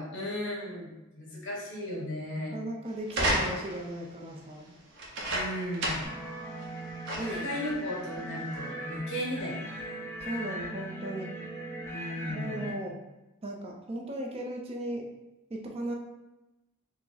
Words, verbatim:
うん、難しいよなかね。なかできそうな気がないからさ。うん。海外旅行となると余計にだよね。そうなの、本当に。うん。もう、なんか、本当に行けるうちに行っとかない